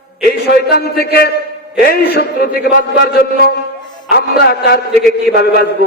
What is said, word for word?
এই শয়তান থেকে, এই শত্রু থেকে বাঁচবার জন্য আমরা তার থেকে কিভাবে বাঁচবো?